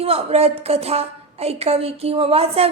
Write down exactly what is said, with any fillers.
किंवा व्रत कथा ऐकावी किंवा वाचावी